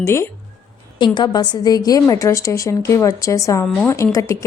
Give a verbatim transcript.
ఉంది. ఇంకా బస్సు దిగి మెట్రో స్టేషన్కి వచ్చేసాము. ఇంకా టికెట్